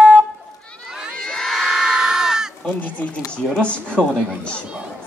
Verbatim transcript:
本日一日よろしくお願いします。